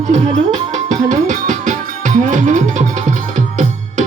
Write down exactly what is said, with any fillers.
hello hello hello